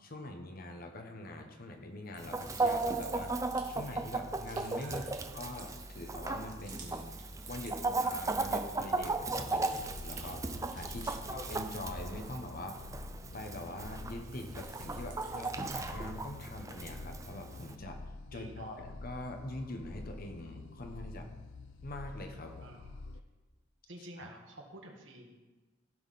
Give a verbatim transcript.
ช่วงไหนมีงานเราก็ทำงานช่วงไหนไม่มีงานเราก็เที่ยวแบบว่าช่วงไหนที่แบบงานไม่มีก็ถือว่ามันเป็นวันหยุดของเราในเด็กแล้วก็อาทิตย์เป็นจอยไม่ต้องแบบว่าไปแบบว่ายึดติดกับสิ่งที่แบบเราต้องทำต้องทำเนี่ยครับเพราะแบบผมจะจอยก็ยืดหยุ่นให้ตัวเองค่อนข้างจะมากเลยครับจริงๆอ่ะพอพูดถึงฟิล์ม